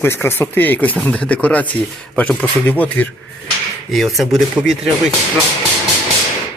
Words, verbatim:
Якоїсь красоти, якоїсь там декорації. Бачимо проходний отвір. І оце буде повітря вихід.